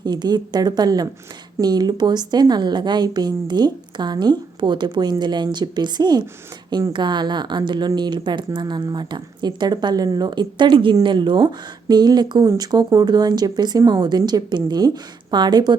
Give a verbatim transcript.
ఇది ఇత్తడి పళ్ళెం. నీళ్లు పోస్తే నల్లగా అయిపోయింది, కానీ పోతే పోయిందిలే అని చెప్పేసి ఇంకా అలా అందులో నీళ్లు పెడుతున్నాను అనమాట. ఇత్తడి పళ్ళెంలో ఇత్తడి గిన్నెల్లో నీళ్ళు ఎక్కువ ఉంచుకోకూడదు అని చెప్పేసి మా వదిన చెప్పింది. పాడైపోతే